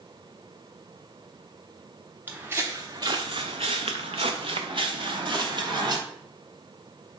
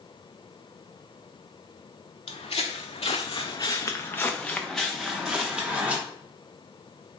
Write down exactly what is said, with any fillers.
(no speech)